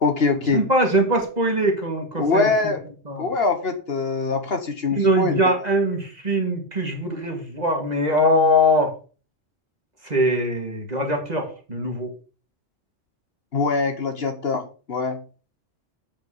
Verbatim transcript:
Ok, ok. J'aime pas, j'aime pas spoiler quand, quand c'est un film Ouais, comme ça. ouais, en fait, euh, après, si tu me Sinon, il y spoil, a un film que je voudrais voir, mais oh, c'est Gladiateur, le nouveau. ouais, Gladiateur, ouais.